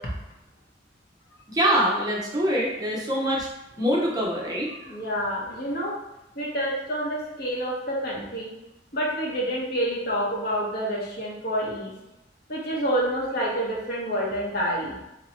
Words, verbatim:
Yeah, let's do it. There's so much more to cover, right? Yeah, you know, we touched on the scale of the country, but we didn't really talk about the Russian for East, which is almost like a different world entirely.